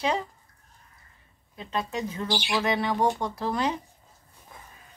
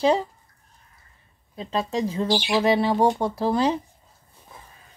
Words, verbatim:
হচ্ছে, এটাকে ঝুড়ো করে নেব প্রথমে।